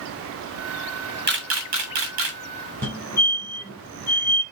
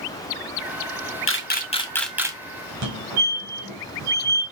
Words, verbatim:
(no speech)